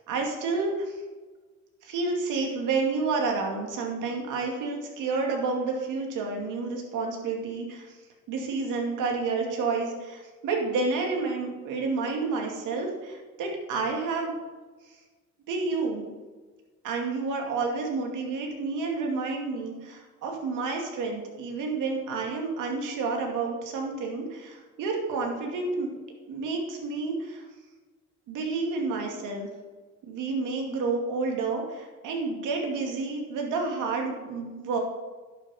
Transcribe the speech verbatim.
I still feel safe when you are around. Sometimes I feel scared about the future, new responsibility, decision, career choice. But then I remind, remind myself that I have be you, and you are always motivate me and remind me of my strength even when I am unsure about something. Your confidence m- makes me believe in myself. We may grow older and get busy with the hard work,